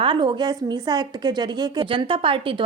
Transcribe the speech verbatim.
हो गया इस मीसा एक्ट के जरिए के जनता पार्टी